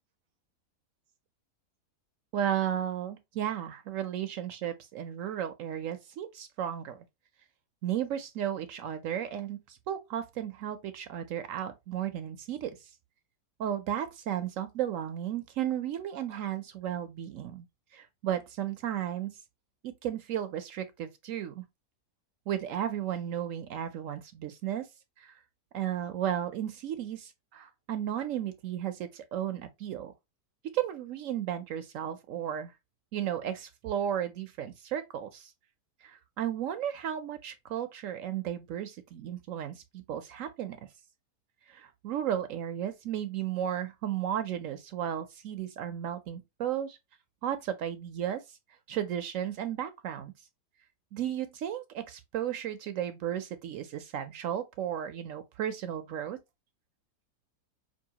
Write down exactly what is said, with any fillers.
Well, yeah, relationships in rural areas seem stronger. Neighbors know each other and people often help each other out more than in cities. Well, that sense of belonging can really enhance well being, but sometimes it can feel restrictive too, with everyone knowing everyone's business. Uh, well, in cities, anonymity has its own appeal. You can reinvent yourself or, you know, explore different circles. I wonder how much culture and diversity influence people's happiness. Rural areas may be more homogeneous while cities are melting both pots of ideas, traditions, and backgrounds. Do you think exposure to diversity is essential for, you know, personal growth?